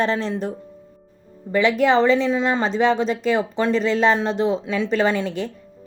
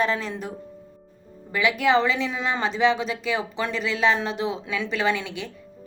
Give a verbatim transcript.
ಕಾರಣನೆಂದು. ಬೆಳಗ್ಗೆ ಅವಳೇ ನಿನ್ನನ್ನು ಮದುವೆ ಆಗೋದಕ್ಕೆ ಒಪ್ಕೊಂಡಿರಲಿಲ್ಲ ಅನ್ನೋದು ನೆನಪಿಲ್ವ ನಿನಗೆ?